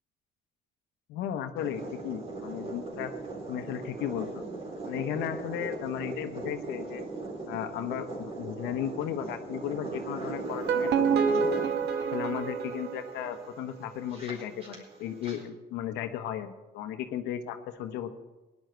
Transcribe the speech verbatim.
হুম, আসলে ঠিকই, মানে জিনিসটা তুমি আসলে ঠিকই বলছো। মানে এখানে আসলে আহ, মানে এটাই বুঝাইছে যে আহ, আমরা ইঞ্জিনিয়ারিং পড়ি বা ডাক্তারি পড়ি বা যে কোনো ধরনের পড়াশোনায় ঢুকতে সময় আসলে আমাদেরকে কিন্তু একটা প্রচন্ড চাপের মধ্যে দিয়ে যাইতে পারে, এই এই মানে যাইতে হয় আর কি। তো অনেকে কিন্তু এই চাপটা সহ্য করতে